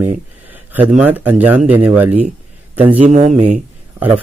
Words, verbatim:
में खदमात अंजाम देने वाली तंजीमों में